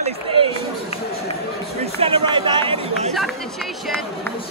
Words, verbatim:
We celebrate that anyway. Substitution.